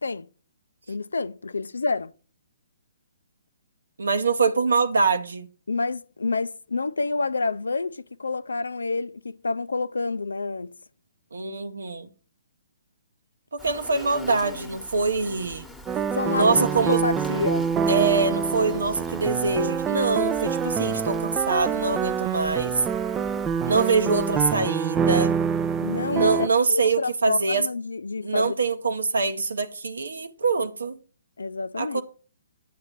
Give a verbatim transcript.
Tem. Eles têm, porque eles fizeram. Mas não foi por maldade. Mas, mas não tem o agravante que colocaram ele, que estavam colocando, né, antes. Uhum. Porque não foi maldade, não foi... Nossa, como... É, não foi, nossa, que desejo. Não, foi tipo assim, estou cansado, não aguento mais. Não vejo outra saída. Não, não sei o que fazer. De, de fazer. Não tenho como sair disso daqui e pronto. Exatamente. Aco...